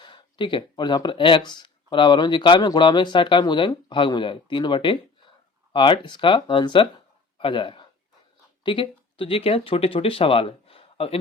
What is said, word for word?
ठीक है। और जहाँ पर x बराबर में, काय में गुणा में, साइड काय में हो जाएंगे, भाग में हो जाएगा, तीन बटे आठ इसका आंसर आ जाएगा। ठीक है, तो ये क्या है, छोटे छोटे सवाल है। अब